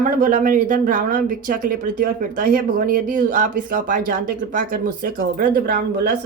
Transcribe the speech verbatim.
ब्राह्मण बोला, मैं निधन ब्राह्मणों में भिक्षा के लिए प्रतिवार फिरता है, हे भगवान यदि आप इसका उपाय जानते कृपा कर मुझसे कहो। वृद्ध ब्राह्मण बोला,